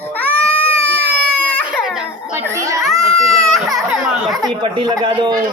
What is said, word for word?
पट्टी पट्टी लगा दो।